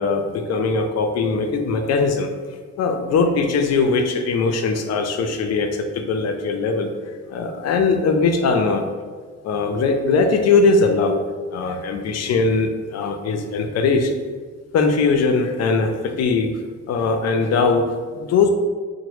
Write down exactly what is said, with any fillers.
uh, becoming a coping mecha- mechanism. Uh, growth teaches you which emotions are socially acceptable at your level uh, and uh, which are not. Uh, gra- gratitude is allowed, uh, ambition uh, is encouraged, confusion and fatigue uh, and doubt, those